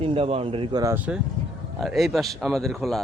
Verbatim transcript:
তিনটা বাউন্ডারি করা আছে আর এই পাশ আমাদের খোলা।